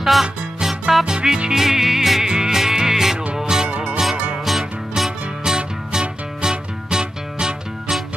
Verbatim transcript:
sta, sta vicino.